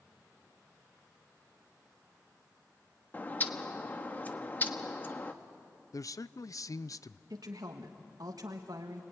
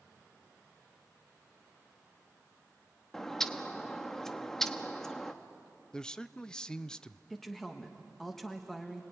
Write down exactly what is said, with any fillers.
There certainly seems to... Get your helmet. I'll try firing.